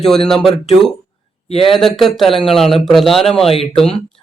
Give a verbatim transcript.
ചോദ്യം number two, ഏതൊക്കെ തലങ്ങളാണ് പ്രധാനമായിട്ടും